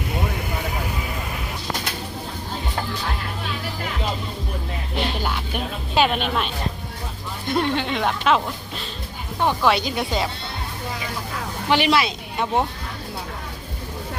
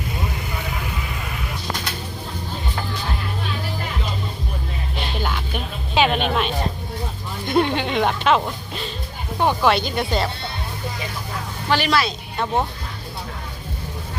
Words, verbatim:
เป็นหลาบจ้ะแค่อะไรใหม่หลาบเท่าเขาบอกก่อยกินกระแสบมาลินใหม่เอาโบ